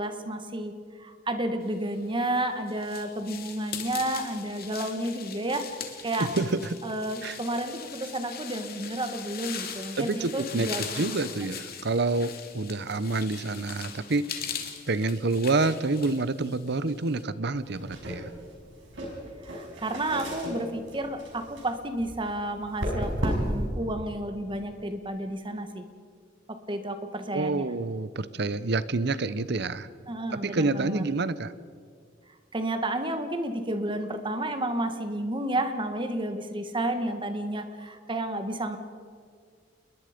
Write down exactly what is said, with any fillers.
Kelas masih ada deg-degannya, ada kebingungannya, ada galaunya juga ya. Kayak uh, kemarin tuh keputusan aku udah bener atau belum gitu. Tapi cukup nekat juga tuh ya. Kalau udah aman di sana, tapi pengen keluar tapi belum ada tempat baru, itu nekat banget ya berarti ya. Karena aku berpikir aku pasti bisa menghasilkan uang yang lebih banyak daripada di sana sih. Waktu itu aku percayanya. Oh, percaya, yakinnya kayak gitu ya. Uh, Tapi bener kenyataannya banget. gimana Kak? Kenyataannya mungkin di tiga bulan pertama emang masih bingung ya, namanya juga habis resign yang tadinya kayak nggak bisa